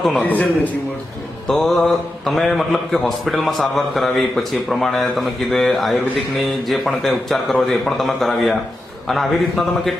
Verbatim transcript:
તો તમે મતલબ કે હોસ્પિટલમાં સારવાર કરાવી, પછી એ પ્રમાણે તમે કીધું આયુર્વેદિકની જે પણ કઈ ઉપચાર કરવા છે એ પણ તમે કરાવ્યા, અને આવી રીતના તમે